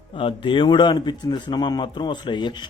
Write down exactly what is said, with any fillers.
దేవుడా అనిపించింది సినిమా మాత్రం. అసలు ఎక్స్